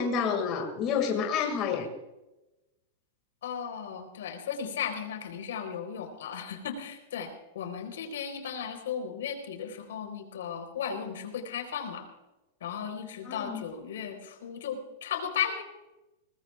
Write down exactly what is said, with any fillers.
看到了，你有什么爱好呀？哦，对，说起夏天，那肯定是要游泳了。对，我们这边一般来说，五月底的时候，那个户外游泳池会开放嘛，然后一直到啊，九月初，就差不多八月